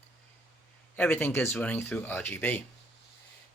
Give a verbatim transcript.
Everything is running through R G B.